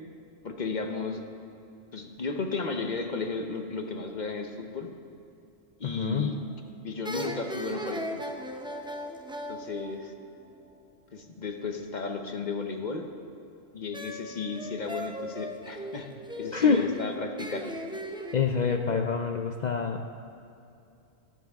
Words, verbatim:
porque digamos, pues yo creo que la mayoría de colegios lo, lo que más ven es fútbol Ujú. y, y yo nunca fui bueno para el fútbol. Entonces, pues, después estaba la opción de voleibol y en ese sí, sí era bueno, entonces ese sí me gustaba practicar. Eso, epa, epa, me gusta.